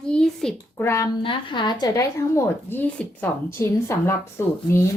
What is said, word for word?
ยี่สิบกรัมนะคะจะได้ทั้งหมดยี่สิบสองชิ้นสำหรับสูตรนี้